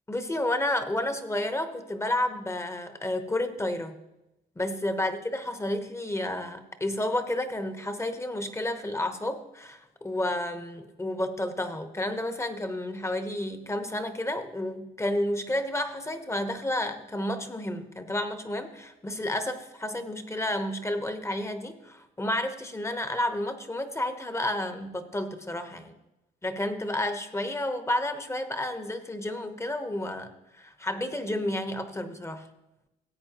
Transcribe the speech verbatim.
بصي، وانا وانا صغيره كنت بلعب آه، آه، كره طايره. بس بعد كده حصلت لي آه، اصابه كده، كانت حصلت لي مشكله في الاعصاب و... وبطلتها. والكلام ده مثلا كان من حوالي كام سنه كده، وكان المشكله دي بقى حصلت وانا داخله، كان ماتش مهم، كان تبع ماتش مهم. بس للاسف حصلت مشكله المشكله اللي بقولك عليها دي، وما عرفتش ان انا العب الماتش. ومن ساعتها بقى بطلت بصراحه يعني. ركنت بقى شوية، وبعدها بشوية بقى نزلت الجيم وكده، وحبيت الجيم يعني أكتر بصراحة.